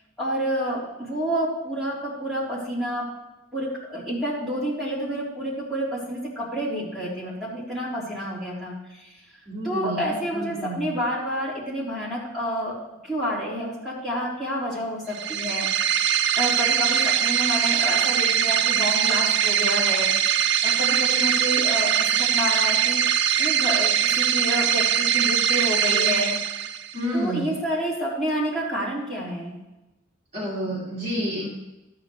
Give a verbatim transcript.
और वो पूरा का पूरा पसीना पूरे क इनफैक्ट दो दिन पहले तो मेरे पूरे के पूरे पसीने से कपड़े भीग गए थे, मतलब इतना पसीना हो गया था। तो हुँ, ऐसे मुझे सपने हुँ। बार-बार इतने भयानक अ, क्यों आ रहे हैं, उसका क्या क्या वजह हो सकती है? अ, कभी-कभी सपने में मैंने ऐसा देख लिया कि बॉम्ब ब्लास्ट हो गया है और कभी-कभी मुझे अ, ऐसा सपना आ रहा है कि ये घ किसी प्रिय व्यक्ति की मृत्यु हो गई है। तो ये हुँ। सारे सपने आने का कारण क्या है? अ, जी।